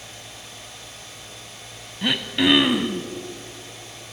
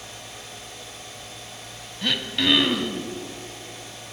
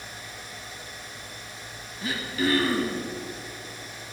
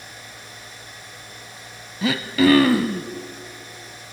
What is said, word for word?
(no speech)